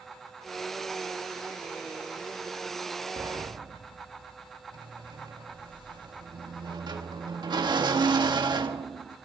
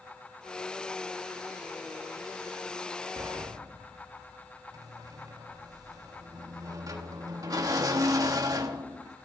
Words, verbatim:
(no speech)